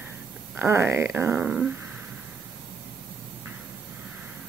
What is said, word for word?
I um